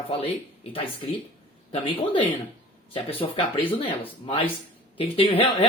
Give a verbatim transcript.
falei, e está escrito, também condena, se a pessoa ficar presa nelas. Mas que a gente tem